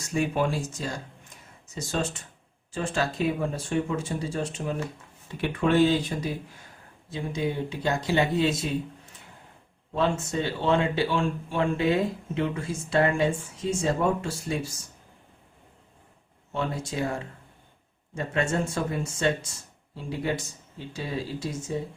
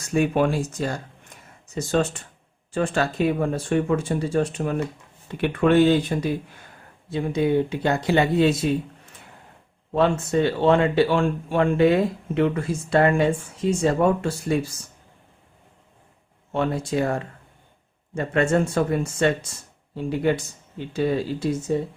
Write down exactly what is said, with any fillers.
Sleep on his chair से just just आखि माने सोई पड़छंती जस्ट माने टिके ठोळई जाइछंती जेमते टिके आखि लागि जाइछि once one day on one day due to his tiredness he is about to sleep on a chair. The presence of insects indicates it uh, it is a